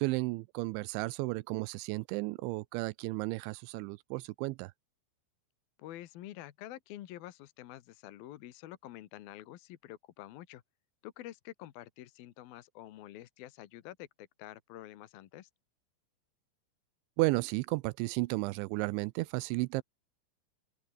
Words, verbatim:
¿Suelen conversar sobre cómo se sienten o cada quien maneja su salud por su cuenta? Pues mira, cada quien lleva sus temas de salud y solo comentan algo si preocupa mucho. ¿Tú crees que compartir síntomas o molestias ayuda a detectar problemas antes? Bueno, sí, compartir síntomas regularmente facilita